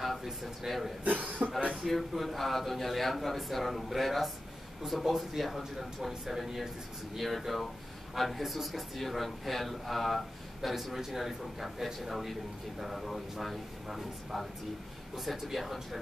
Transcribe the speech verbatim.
have centenarians. And I here put uh, Doña Leandra Becerra Lumbreras, who's supposedly one hundred twenty-seven years, this was a year ago, and Jesus Castillo Rangel, uh, that is originally from Campeche, now living in Quintana Roo, in my, in my municipality, who's said to be one hundred